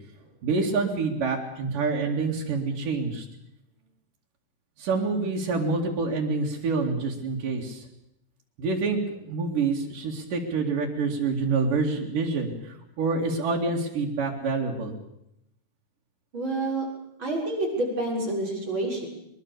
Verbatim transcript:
Based on feedback, entire endings can be changed. Some movies have multiple endings filmed just in case. Do you think movies should stick to a director's original vers- vision, or is audience feedback valuable? Well, I think it depends on the situation.